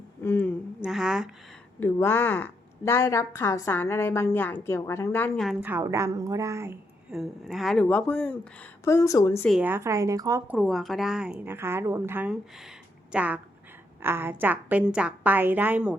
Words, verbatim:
อืมนะคะหรือว่าได้รับข่าวสารอะไรบางอย่างเกี่ยวกับทางด้านงานขาวดำก็ได้เออนะคะหรือว่าเพิ่งเพิ่งสูญเสียใครในครอบครัวก็ได้นะคะรวมทั้งจากอ่าจากเป็นจากไปได้หมด